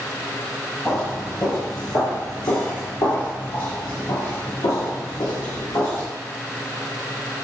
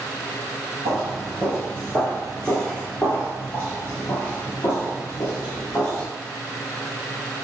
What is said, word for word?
(no speech)